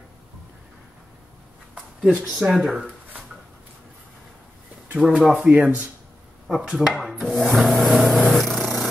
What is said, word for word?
disc sander to round off the ends up to the line.